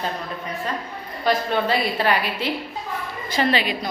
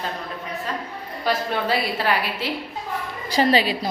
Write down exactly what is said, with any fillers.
ನೋಡ್ರಿ friends first ಫ್ಲೋರ್ದಾಗ ಈ ಥರ ಆಗೈತಿ, ಚಂದ ಆಗೈತಿ ನೋಡಿ.